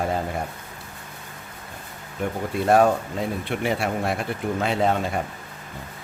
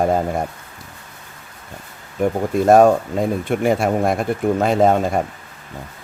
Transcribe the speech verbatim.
แล้วนะครับโดยปกติแล้วในหนึ่งชุดเนี่ยทางโรงงานเขาจะจูนมาให้แล้วนะครับ